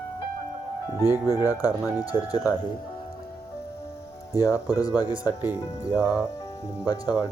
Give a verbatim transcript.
वेगवेगळ्या कारणांनी चर्चेत आहे. या परसबागेसाठी या लिंबाच्या वाढी